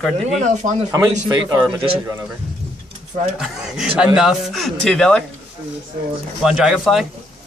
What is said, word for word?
Anyone else want this? How many fate or magicians you run over? Enough. Two Veiler. One Dragonfly.